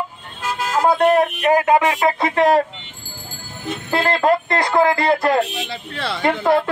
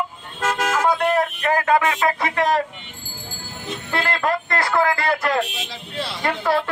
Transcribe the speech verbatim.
আমাদের এই দাবির প্রেক্ষিতে তিনি বত্রিশ করে দিয়েছেন, কিন্তু